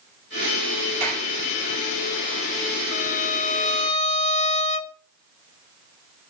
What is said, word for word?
(no speech)